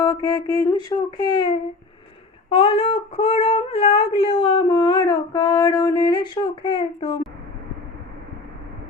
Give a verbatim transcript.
কেকিং সুখে অলক্ষ্য রং লাগলেও আমার অকারণের সুখে।